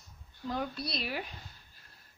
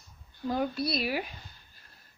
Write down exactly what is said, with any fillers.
More beer.